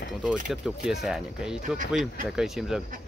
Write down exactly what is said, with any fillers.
chúng tôi tiếp tục chia sẻ những cái thước phim về cây chim rừng.